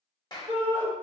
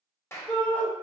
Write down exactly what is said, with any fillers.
(no speech)